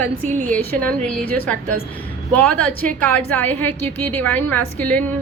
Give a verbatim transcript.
Conciliation and religious factors. बहुत अच्छे cards आए हैं क्योंकि डिवाइन मैस्कुलिन